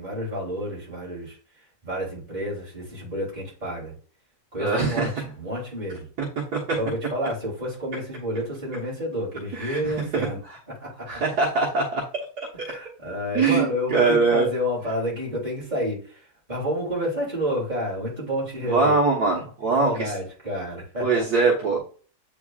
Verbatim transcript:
vários valores, vários, várias empresas, esses boletos que a gente paga. Conheço um monte, um monte mesmo. Então eu vou te falar, se eu fosse comer esses boletos, eu seria o vencedor, que eles vivem vencendo. Ai, mano, eu Caramba. vou fazer uma parada aqui que eu tenho que sair. Mas vamos conversar de novo, cara. Muito bom te rever. Vamos, mano. Vamos. Saudade, cara. Pois é, pô.